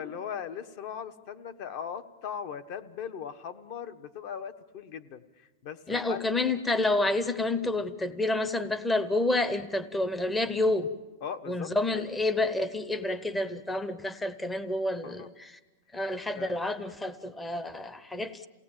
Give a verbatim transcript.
اللي هو لسه بقى اقعد استنى اقطع واتبل واحمر، بتبقى وقت طويل جدا. بس لا، بعد وكمان انت لو عايزه كمان تبقى بالتتبيله مثلا داخله لجوه، انت بتبقى من قبلها بيوم. اه بالظبط. ونظام الإبرة، في إبرة كده اللي طبعا بتدخل كمان جوه ال- اه آه، لحد العظم، فبتبقى حاجات كتير